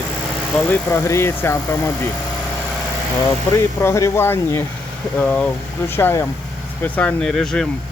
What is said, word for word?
коли прогріється автомобіль. При прогріванні включаємо спеціальний режим